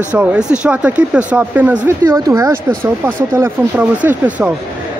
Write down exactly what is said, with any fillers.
Pessoal, esse short aqui, pessoal, apenas vinte e oito reais, pessoal. Eu passo o telefone para vocês, pessoal.